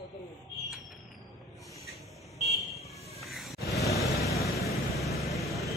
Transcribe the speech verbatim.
(no speech)